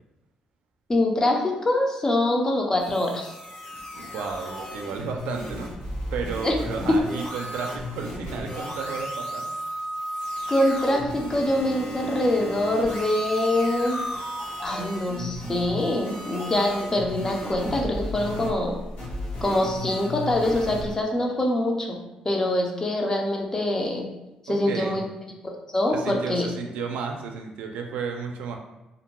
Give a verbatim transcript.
Sin tráfico son como cuatro horas. Wow, igual es bastante, ¿no? Pero, pero ajá, y con tráfico al final, ¿cuántas horas pasan? Con tráfico yo me hice alrededor de... Ay, no sé. Ya perdí la cuenta, creo que fueron como, como cinco tal vez. O sea, quizás no fue mucho, pero es que realmente se Ok, sintió muy se peligroso sintió, se porque sintió más, se sintió que fue mucho más.